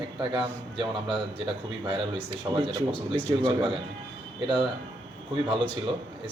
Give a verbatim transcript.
একটা গান যেমন আমরা যেটা খুবই ভাইরাল হয়েছে, সবার যেটা পছন্দ হয়েছে, লিচুর বাগান, এটা খুবই ভালো ছিল।